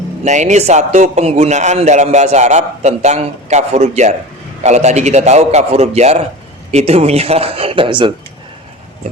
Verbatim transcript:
Nah, ini satu penggunaan dalam bahasa Arab tentang kaf huruf jar. Kalau tadi kita tahu kaf huruf jar itu punya